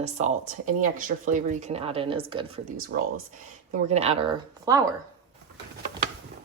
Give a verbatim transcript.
the salt. Any extra flavor you can add in is good for these rolls. Then we're gonna add our flour.